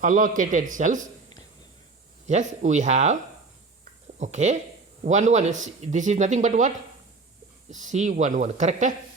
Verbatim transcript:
allocated cells. Yes, we have, okay, one one. This is nothing but what? C one one, correct?